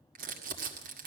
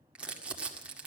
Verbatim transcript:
(no speech)